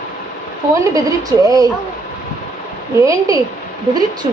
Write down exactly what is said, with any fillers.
ఫోన్ని బెదిరించు. ఏ ఏంటి బెదిరించు?